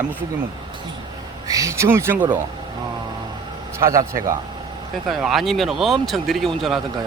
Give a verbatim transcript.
잘못 숙이면 휘청휘청 걸어. 아... 차 자체가. 그러니까요. 아니면 엄청 느리게 운전하던가요.